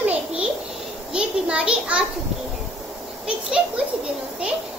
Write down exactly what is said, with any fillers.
में भी ये बीमारी आ चुकी है। पिछले कुछ दिनों से